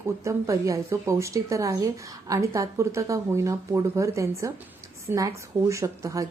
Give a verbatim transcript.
उत्तम पर्याय जो पौष्टिक तर आहे आणि तात्पुरता का होईना पोटभर त्यांचं स्नॅक्स होऊ शकतं. हा